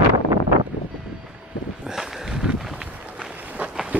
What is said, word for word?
(no speech)